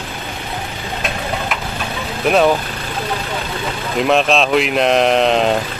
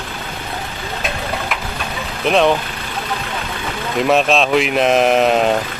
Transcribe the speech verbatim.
Ito na oh. May mga kahoy na